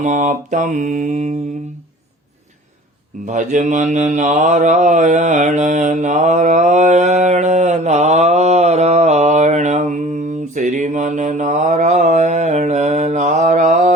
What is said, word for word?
समाप्तम् भज मन नारायण नारायण नारायणम् श्रीमन नारायण नारायण